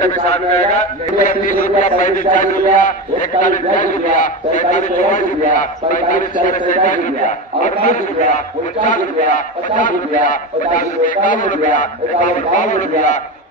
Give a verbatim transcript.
में साथ रहेगा। तीस रुपया, पैंतीस चालीस रुपया, इकतालीस चालीस रुपया, पैंतालीस चौवालीस रुपया, पैंतालीस चालीस सैंतालीस रुपया, अड़तालीस रुपया, उनचास रुपया, पचास रुपया, पचास रुपया, इक्यावन रुपया, इक्यावन बावन रुपया,